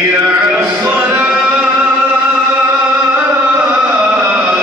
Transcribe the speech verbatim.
على الصلاة